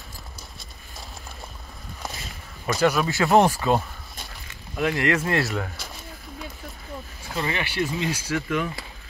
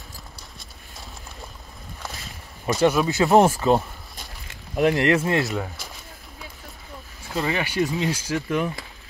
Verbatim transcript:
Chociaż robi się wąsko. Ale nie, jest nieźle. Skoro ja się zmieszczę, to